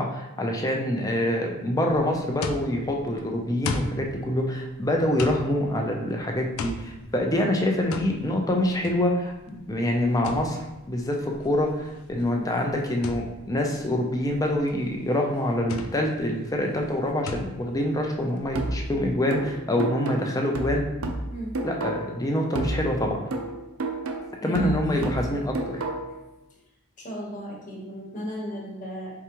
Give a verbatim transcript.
علشان بره مصر بدأوا يحطوا الأوروبيين والحاجات دي كلهم بدأوا يراهنوا على الحاجات دي. فدي أنا شايف إن دي نقطة مش حلوة يعني مع مصر بالذات في الكورة، إنه أنت عندك إنه ناس أوروبيين بدأوا يراهنوا على التالت الفرق التالتة والرابعة عشان واخدين رشوة إن هم يشتروا أجوان أو إن هم يدخلوا أجوان. لا دي نقطة مش حلوة طبعا، أتمنى إن هم يبقوا حازمين أكتر. ان شاء الله اكيد، ونتمنى ان ال-